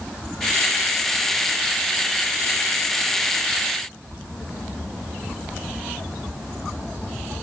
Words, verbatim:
(no speech)